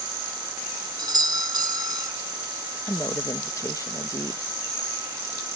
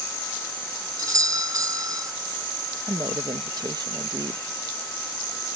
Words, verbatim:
A note of invitation, indeed.